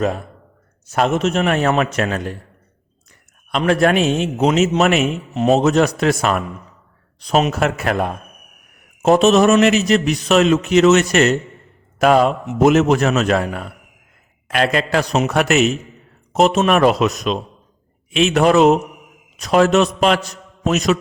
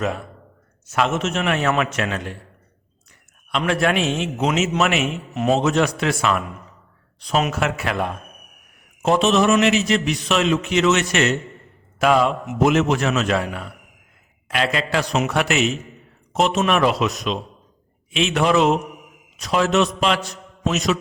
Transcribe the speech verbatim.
স্বাগত জানাই আমার চ্যানেলে। আমরা জানি গণিত মানেই মগজাস্ত্রে শান, সংখ্যার খেলা। কত ধরনেরই যে বিষয় লুকিয়ে রয়েছে তা বলে বোঝানো যায় না। এক একটা সংখ্যাতেই কত না রহস্য। এই ধরো ছয় দশ পাঁচ পঁয়ষট্টি